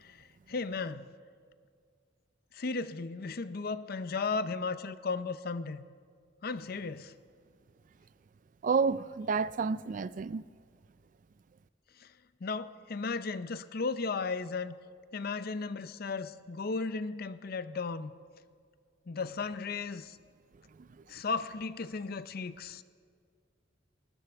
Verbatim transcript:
Hey man, seriously, we should do a Punjab Himachal combo someday. I'm serious. Oh, that sounds amazing. Now imagine, just close your eyes and imagine Amritsar's golden temple at dawn. The sun rays softly kissing your cheeks.